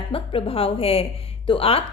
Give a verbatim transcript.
नकारात्मक प्रभाव है। तो आप